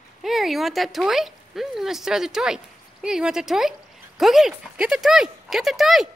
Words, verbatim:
Here, you want that toy? Mm, let's throw the toy. Here, you want the toy? Go get it. Get the toy. Get the toy.